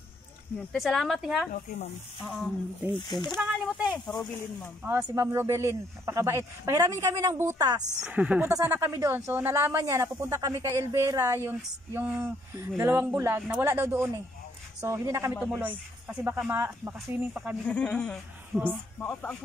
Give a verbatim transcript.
Te, salamat ha. Okay, ma'am. Oo. Mm, thank you. Ito pangalan mo, te? Robelin, ma'am. Oh, si Ma'am Robelin. Napakabait. Pahiramin kami ng butas. Pupunta sana kami doon. So nalaman niya na pupunta kami kay Elvera, yung yung dalawang bulag, na wala daw doon eh. So hindi na kami tumuloy kasi baka ma makaswimming pa kami. Oh, maot pa ang